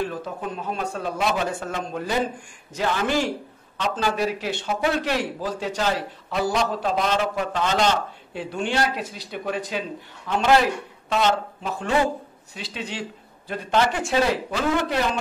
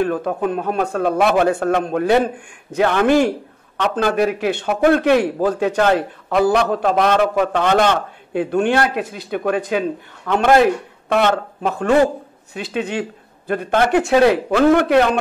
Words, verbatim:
তখন মুহাম্মদ সাল্লাল্লাহু আলাইহি সাল্লাম বললেন যে আমি আপনাদেরকে সকলকেই বলতে চাই আল্লাহ তাবারক ওয়া তাআলা এই দুনিয়াকে সৃষ্টি করেছেন, আমরাই তার মাখলুক সৃষ্টিজীব, যদি তাকে ছেড়ে অন্যকে আমরা